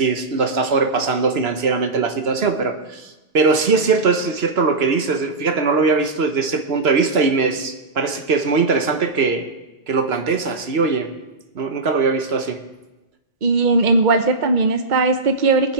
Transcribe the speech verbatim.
lo está sobrepasando financieramente la situación, pero, pero sí es cierto, es cierto lo que dices. Fíjate, no lo había visto desde ese punto de vista y me parece que es muy interesante que, que lo plantees así, oye, no, nunca lo había visto así. Y en, en Walter también está este quiebre que